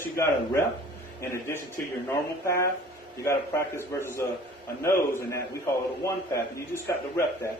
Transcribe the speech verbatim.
You got a rep in addition to your normal path. You got to practice versus a, a nose, and that we call it a one path. And you just got to rep that.